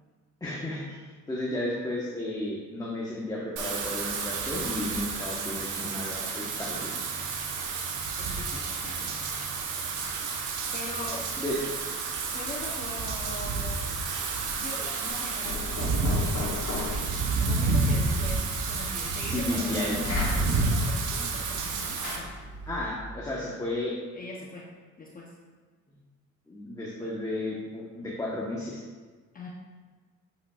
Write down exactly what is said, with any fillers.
Entonces ya después eh, no me sentía preparado para la universidad y nunca tuve como nada estable. Pero, De, pero como, digo, una generación o sea, siento que después como que sí, seguiste sí, sí, conociendo ahí. más personas, pero ¿cómo fue tu relación con ella? Ah, o sea, se fue Ella se fue después. después de, de cuatro meses. Ajá.